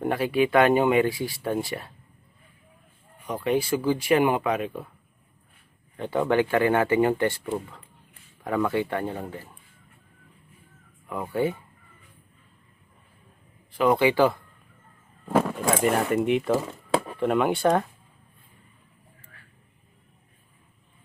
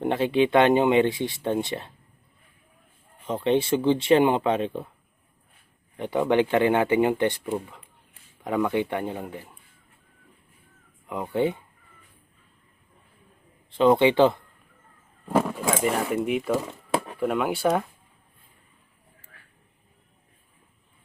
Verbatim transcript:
Kung nakikita nyo, may resistance siya. Okay, so good yan mga pare ko. Ito, balik rin natin yung test probe para makita nyo lang din. Okay. So okay to. Itabi natin dito. Ito namang isa.